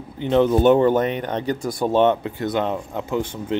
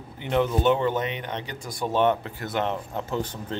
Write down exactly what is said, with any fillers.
you know, the lower lane. I get this a lot because I, I post some videos